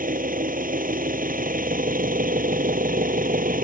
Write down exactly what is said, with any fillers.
(no speech)